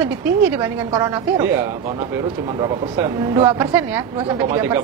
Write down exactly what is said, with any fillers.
Lebih tinggi dibandingkan coronavirus. Iya, coronavirus cuma berapa persen? dua persen ya, dua sampai tiga persen.